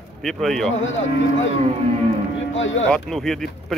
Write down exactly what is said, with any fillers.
Pipra aí, ó. Quatro no rio de